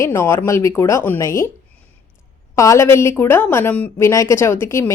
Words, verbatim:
నార్మల్వి కూడా ఉన్నాయి. పాలవెల్లి కూడా మనం వినాయక చవితికి